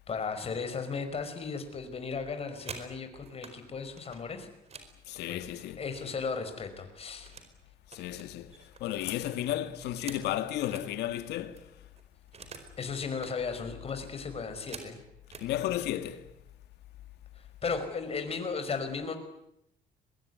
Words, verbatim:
para hacer esas metas y después venir a ganarse un anillo con un equipo de sus amores. Sí, sí, sí. Eso se lo respeto. Sí, sí, sí. Bueno, y esa final, son siete partidos la final, ¿viste? Eso sí no lo sabía, son, ¿cómo así que se juegan siete? Mejor es siete. Pero el, el mismo, o sea, los mismos